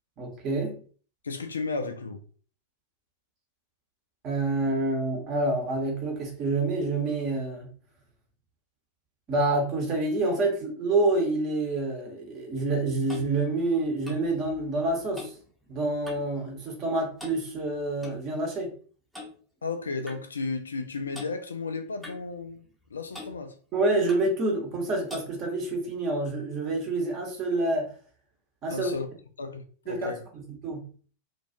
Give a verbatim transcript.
Ok. Qu'est-ce que tu mets avec l'eau? Euh, alors, avec l'eau, qu'est-ce que je mets? Je mets, euh, bah, comme je t'avais dit, en fait, l'eau, il est, euh, je, le je- je le mets, je le mets dans, dans la sauce, dans sauce tomate plus euh, viande hachée. Ah, ok, donc tu, tu, tu mets directement les pâtes dans la sauce tomate. Ouais, je mets tout, comme ça, c'est parce que je t'avais dit, je suis fini, hein. Je, je vais utiliser un seul, euh, un Un seul, seul réceptacle. seul Ok. casserole, c'est tout.